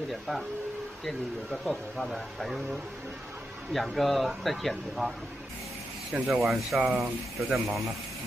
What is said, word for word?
七点半，店里有个做头发的，还有两个在剪头发。现在晚上都在忙了。